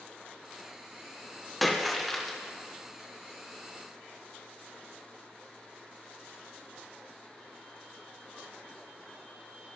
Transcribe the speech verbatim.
(no speech)